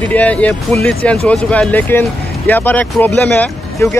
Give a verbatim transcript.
ये fully change हो चुका है, लेकिन यहाँ पर एक प्रॉब्लम है क्योंकि